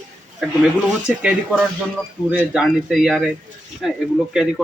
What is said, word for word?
একদম এগুলো হচ্ছে ক্যারি করার জন্য ট্যুরে জার্নিতে ইয়ারে, হ্যাঁ এগুলো ক্যারি